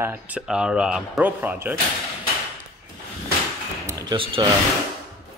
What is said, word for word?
At our uh, Pro project, I just uh,